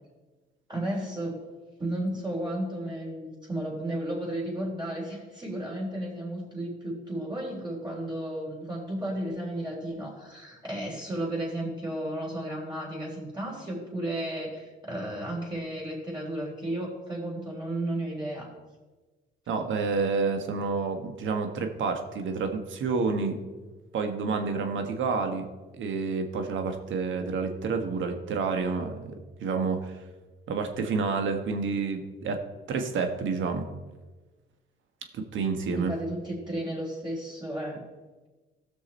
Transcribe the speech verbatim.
Adesso non so quanto me, insomma, lo, ne- lo potrei ricordare, si- sicuramente ne sai molto di più tu. Poi co- quando, quando tu parli di esame di latino, è solo per esempio, non lo so, grammatica, sintassi oppure eh, anche letteratura, perché io, fai conto, non, non ne ho idea. No, eh, sono diciamo tre parti, le traduzioni, poi domande grammaticali e poi c'è la parte della letteratura, letteraria, eh, diciamo la parte finale, quindi è a tre step, diciamo, tutto Li insieme. fate tutti e tre nello stesso, eh.